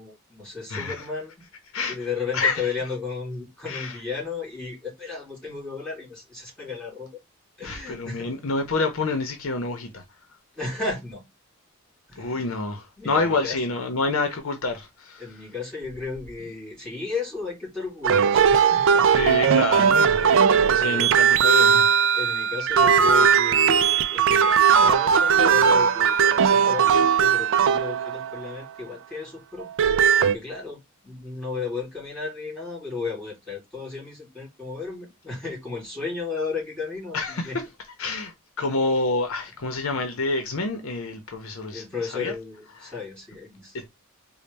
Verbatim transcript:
no sé, Superman, y de repente está peleando con un, con un villano y espera, pues tengo que volar y, me, y se saca la ropa. Pero me, no me podría poner ni siquiera una hojita. No. Uy, no. No, igual sí, no, no hay nada que ocultar. En mi caso yo creo que... Sí, eso, hay que estar orgulloso. Sí, claro. Sí, no está todo. En mi caso yo creo que... Igual tiene sus pros, porque claro, no voy a poder caminar ni nada, pero voy a poder traer todo hacia mí sin tener que moverme. Es como el sueño de ahora que camino. Que... Como, ¿cómo se llama el de X-Men? El profesor, el profesor Xavier. Xavier, sí, eh,